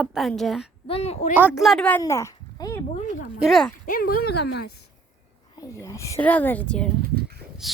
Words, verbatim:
Bence. Ben oraya atlar boy... bende. Hayır boyum uzamaz. Yürü. Benim boyum uzamaz. Hayır ya şuraları diyorum.